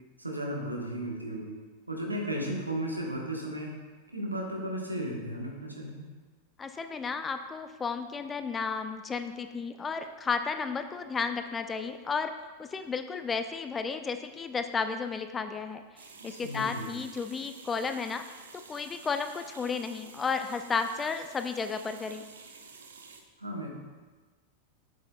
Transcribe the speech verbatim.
सबसे ज़्यादा मदद यही मिलती होगी। और जो नहीं पेंशन फॉर्म में से भरते समय किन बातों का वैसे ध्यान रखना चाहिए? असल में ना आपको फॉर्म के अंदर नाम, जन्म तिथि और खाता नंबर को ध्यान रखना चाहिए और उसे बिल्कुल वैसे ही भरें जैसे कि दस्तावेजों में लिखा गया है। इसके साथ ही जो भी कॉलम है ना, तो कोई भी कॉलम को छोड़े नहीं और हस्ताक्षर सभी जगह पर करें। हाँ, मैं